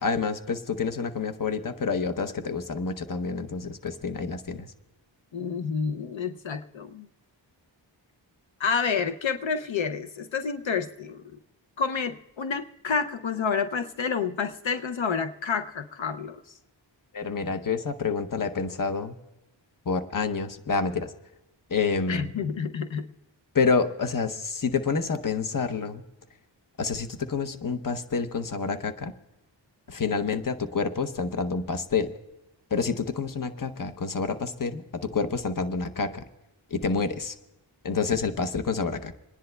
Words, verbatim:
Además, pues tú tienes una comida favorita, pero hay otras que te gustan mucho también, entonces, pues tin, ahí las tienes. Ujú, exacto. A ver, ¿qué prefieres? Esto es interesting. ¿Comer una caca con sabor a pastel o un pastel con sabor a caca, Carlos? Pero mira, yo esa pregunta la he pensado por años. Vea, mentiras. Em, pero, o sea, si te pones a pensarlo, o sea, si tú te comes un pastel con sabor a caca, finalmente a tu cuerpo está entrando un pastel. Pero si tú te comes una caca con sabor a pastel, a tu cuerpo está entrando una caca y te mueres. Entonces el pastel con sabor a caca.